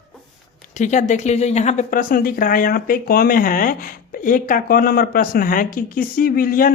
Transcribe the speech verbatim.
ठीक है, देख लीजिए यहाँ पे प्रश्न दिख रहा है, यहाँ पे क में है, एक का क नंबर प्रश्न है कि किसी विलियन